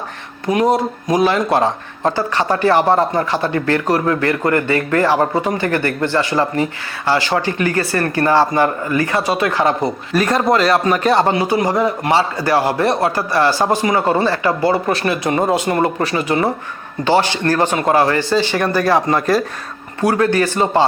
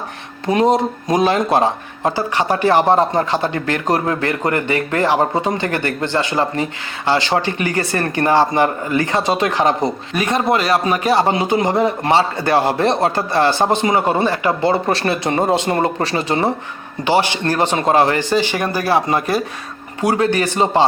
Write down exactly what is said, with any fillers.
পুনর্মূল্যায়ন করা, অর্থাৎ খাতাটি আবার আপনার খাতাটি বের করবে, বের করে দেখবে, আবার প্রথম থেকে দেখবে যে আসলে আপনি সঠিক লিখেছেন কিনা। আপনার লেখা যতই খারাপ হোক, লেখার পরে আপনাকে আবার নতুনভাবে মার্ক দেওয়া হবে। অর্থাৎ সাপোজ মনে করুন একটা বড় প্রশ্নের জন্য, রচনামূলক প্রশ্নের জন্য দশ নির্বাচন করা হয়েছে, সেখান থেকে আপনাকে পূর্বে দিয়েছিল পাঁচ।